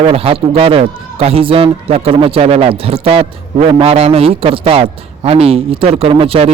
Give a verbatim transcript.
वर हात उगारत काही जण त्या कर्मचाऱ्याला धरतात व मारहाणही करतात आणि इतर कर्मचारी